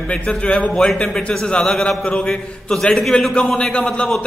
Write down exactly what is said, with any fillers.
temperature जो है वो बॉइल्ड टेम्परेचर से ज्यादा अगर आप करोगे तो जेड की वैल्यू कम होने का मतलब होता है